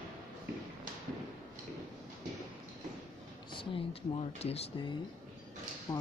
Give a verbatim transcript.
Saint Marty's Day.